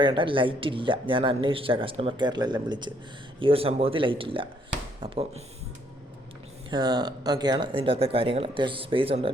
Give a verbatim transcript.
വേണ്ട, ലൈറ്റ് ഇല്ല. ഞാൻ അന്വേഷിച്ച കസ്റ്റമർ കെയറിലെല്ലാം വിളിച്ച് ഈ ഒരു സംഭവത്തിൽ ലൈറ്റ് ഇല്ല. അപ്പോൾ ഒക്കെയാണ് ഇതിൻ്റെ അകത്തെ കാര്യങ്ങൾ. അത്യാവശ്യം സ്പേസ് ഉണ്ട്.